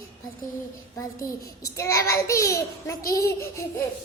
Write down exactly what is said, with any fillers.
বালতি বালতি স্টিলের বালতি নাকি